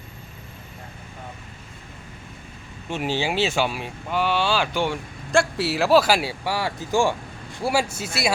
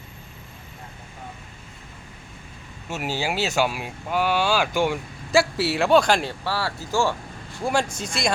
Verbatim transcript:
รุ่นนี้ยังมีซ่อมอีกป้าตัวจักปีแล้วบ่คันนี่ป้าที่ตัวผู้มันสี่ สี่